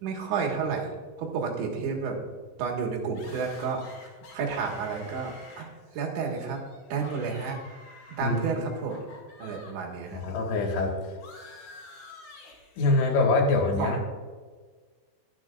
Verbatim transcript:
ไม่ค่อยเท่าไร เพราะปกติที่แบบตอนอยู่ในกลุ่มเพื่อนก็ใครถามอะไรก็ อะ แล้วแต่เลยครับ ได้หมดเลยครับ ตามเพื่อนครับผม อะไรประมาณนี้นะครับ โอเคครับ ยังไงแบบว่าเดี๋ยววันเนี้ย